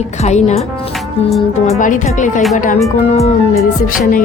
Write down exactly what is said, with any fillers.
খাই না, তোমার বাড়ি থাকলে খাই, বাট আমি কোনো রিসেপশানে